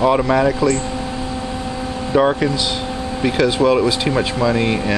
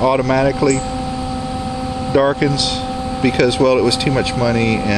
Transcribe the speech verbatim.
automatically darkens because, well, it was too much money and